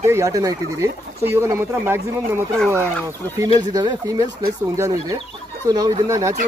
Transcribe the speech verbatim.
ಯಾಟನ್ ಹಾಕಿದ್ದೀರಿ. ಸೊ ಇವಾಗ ನಮ್ಮ ಹತ್ರ ಮ್ಯಾಕ್ಸಿಮಮ್ ನಮ್ಮ ಹತ್ರ ಫೀಮೇಲ್ಸ್ ಇದಾವೆ, ಫೀಮೇಲ್ಸ್ ಪ್ಲಸ್ ಹುಂಜಾನು ಇದೆ. ಸೊ ನಾವು ಇದನ್ನ ನ್ಯಾಚುರಲ್